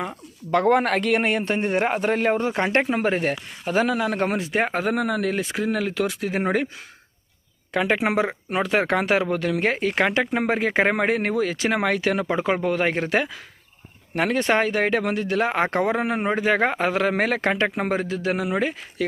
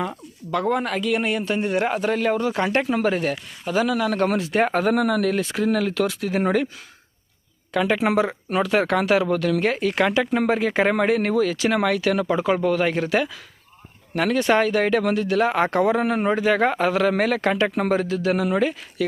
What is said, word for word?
ಭಗವಾನ್ ಅಗಿಯನ ಏನು ತಂದಿದ್ದಾರೆ ಅದರಲ್ಲಿ ಅವ್ರದ್ದು ಕಾಂಟ್ಯಾಕ್ಟ್ ನಂಬರ್ ಇದೆ, ಅದನ್ನು ನಾನು ಗಮನಿಸಿದೆ. ಅದನ್ನು ನಾನು ಇಲ್ಲಿ ಸ್ಕ್ರೀನ್ನಲ್ಲಿ ತೋರಿಸ್ತಿದ್ದೀನಿ ನೋಡಿ. ಕಾಂಟ್ಯಾಕ್ಟ್ ನಂಬರ್ ನೋಡ್ತಾ ಕಾಣ್ತಾ ಇರ್ಬೋದು ನಿಮಗೆ. ಈ ಕಾಂಟ್ಯಾಕ್ಟ್ ನಂಬರ್ಗೆ ಕರೆ ಮಾಡಿ ನೀವು ಹೆಚ್ಚಿನ ಮಾಹಿತಿಯನ್ನು ಪಡ್ಕೊಳ್ಬಹುದಾಗಿರುತ್ತೆ. ನನಗೆ ಸಹ ಇದು ಐಡಿಯಾ ಬಂದಿದ್ದಿಲ್ಲ. ಆ ಕವರನ್ನು ನೋಡಿದಾಗ ಅದರ ಮೇಲೆ ಕಾಂಟ್ಯಾಕ್ಟ್ ನಂಬರ್ ಇದ್ದಿದ್ದನ್ನು ನೋಡಿ